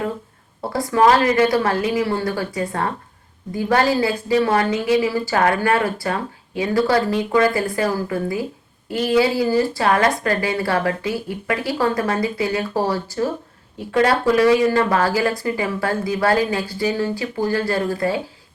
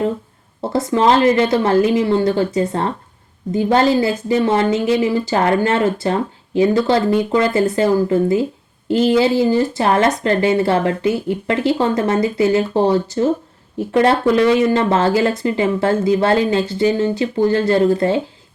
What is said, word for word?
ఒక స్మాల్ వీడియోతో మళ్ళీ మీ ముందుకు వచ్చేసా. దివాళీ నెక్స్ట్ డే మార్నింగే మేము చార్మినార్ వచ్చాం. ఎందుకు అది మీకు కూడా తెలిసే ఉంటుంది. ఈ ఇయర్ ఈ న్యూస్ చాలా స్ప్రెడ్ అయింది కాబట్టి ఇప్పటికీ కొంతమందికి తెలియకపోవచ్చు. ఇక్కడ కొలువై ఉన్న Bhagyalakshmi temple Diwali next day నుంచి పూజలు జరుగుతాయి.